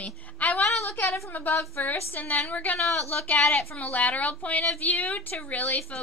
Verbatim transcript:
I want to look at it from above first, and then we're going to look at it from a lateral point of view to really focus